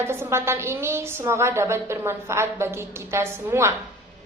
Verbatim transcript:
Kesempatan ini semoga dapat bermanfaat bagi kita semua.